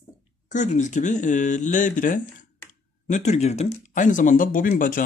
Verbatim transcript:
Gördüğünüz gibi L bire nötr girdim. Aynı zamanda bobin bacağı